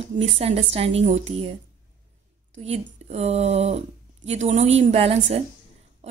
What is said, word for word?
Misunderstanding होती है। तो ये आ, ये दोनों ही इम्बैलेंस है। और